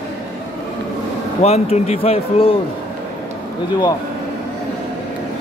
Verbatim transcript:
one twenty-five floor. This is what.